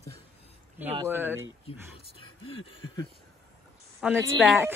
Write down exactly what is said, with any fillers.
You no, would. You monster. On its back.